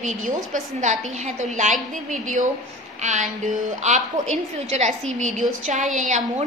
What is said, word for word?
videos पसंद आती हैं तो लाइक द वीडियो, एंड आपको इन फ्यूचर ऐसी वीडियोस चाहिए या मोर